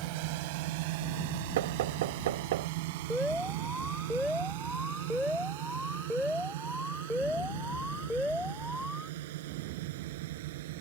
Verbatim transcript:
(no speech)